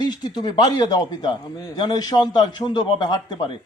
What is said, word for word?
দৃষ্টি তুমি বাড়িয়ে দাও পিতা, যেন এই সন্তান সুন্দরভাবে হাঁটতে পারে।